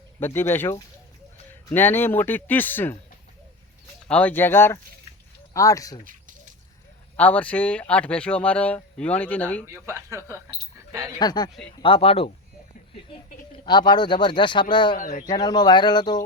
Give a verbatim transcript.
બધી ભેંસો નાની મોટી ત્રીસ છે. હવે જેગાર આઠ છે. આ વર્ષે આઠ ભેંસો અમારે વિવાણી હતી નવી. આ પાડો આ પાડો જબરજસ્ત આપણે ચેનલમાં વાયરલ હતો.